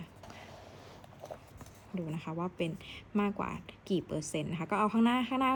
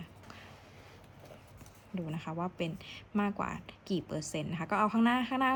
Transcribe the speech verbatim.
ดูนะคะว่าเป็นมากกว่ากี่เปอร์เซ็นต์นะคะก็เอาข้างหน้าข้างหน้า